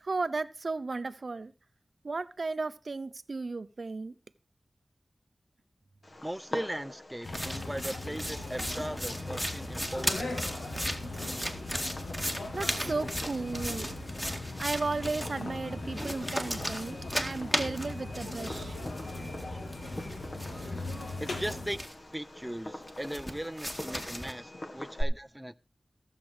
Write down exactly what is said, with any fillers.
Oh, that's so wonderful. What kind of things do you paint? Mostly landscapes, inspired by places I've traveled or seen in photos. That's so cool. I've always admired people who can paint. I'm terrible with the brush. It's just take pictures and a willingness to make a mess, which I definitely